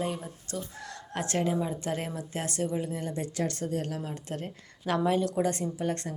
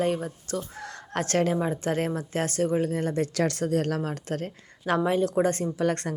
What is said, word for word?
ಇವತ್ತು ಆಚರಣೆ ಮಾಡ್ತಾರೆ ಮತ್ತು ಹಸುಗಳನ್ನೆಲ್ಲ ಬೆಚ್ಚಾಡಿಸೋದು ಎಲ್ಲ ಮಾಡ್ತಾರೆ. ನಮ್ಮನೇಲೂ ಕೂಡ ಸಿಂಪಲಾಗಿ ಸಂಕ್ರಾಂತಿ